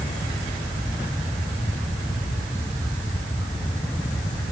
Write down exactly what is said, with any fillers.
(no speech)